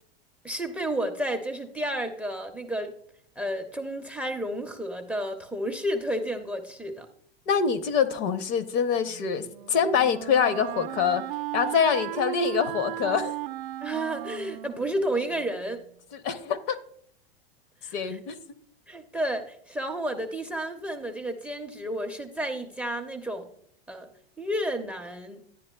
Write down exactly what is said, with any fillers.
是被我在就是第二个那个呃中餐融合的同事推荐过去的。那你这个同事真的是先把你推到一个火坑，然后再让你跳另一个火坑。那不是同一个人。行。对，然后我的第三份的这个兼职，我是在一家那种呃越南